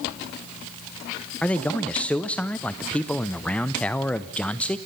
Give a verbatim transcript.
Are they going to suicide like the people in the round tower of Johnsey?